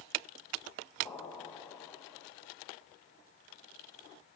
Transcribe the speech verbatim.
(no speech)